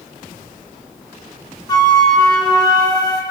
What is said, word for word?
(no speech)